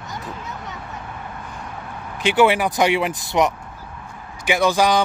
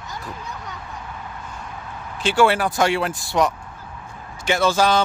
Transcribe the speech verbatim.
I don't know halfway. Keep going, I'll tell you when to swap. Get those arms.